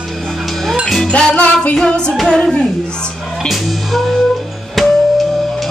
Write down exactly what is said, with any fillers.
That life of yours is better views.